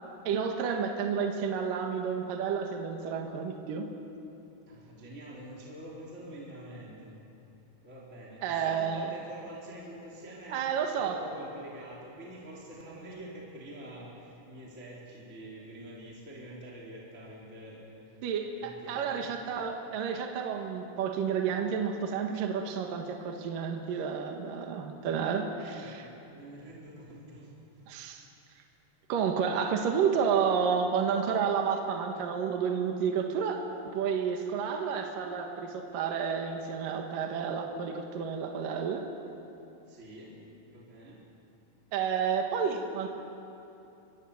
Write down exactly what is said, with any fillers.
E inoltre mettendola insieme all'amido in padella si addenserà ancora di più. Geniale, non ci avevo pensato minimamente. Va bene. Essendo le Eh, informazioni tutte assieme eh, lo è un po' so. complicato, quindi forse sarà meglio che prima mi eserciti, prima di sperimentare direttamente Sì, è in è una pianta. ricetta, è una ricetta con pochi ingredienti, è molto semplice, però ci sono tanti accorgimenti da, da ottenere. Me ne rendo conto. Comunque, a questo punto, quando ancora alla pasta mancano uno o due minuti di cottura, puoi scolarla e farla risottare insieme al pepe e all'acqua di cottura nella padella. Sì, va bene. E poi,